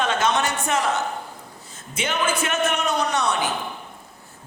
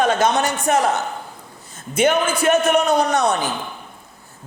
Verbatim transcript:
గమనించాల. దేవుని చేతిలోనే ఉన్నామని,